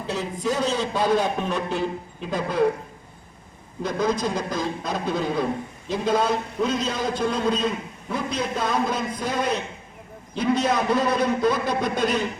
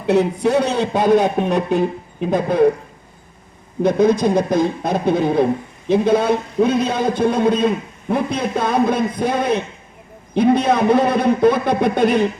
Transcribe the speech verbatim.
மக்களின் சேவையை பாதுகாக்கும் நோக்கில் இந்த இந்த தொழிற்சங்கத்தை நடத்தி வருகிறோம். எங்களால் உறுதியாக சொல்ல முடியும், நூத்தி எட்டு ஆம்புலன்ஸ் சேவை இந்தியா முழுவதும் துவக்கப்பட்டதில்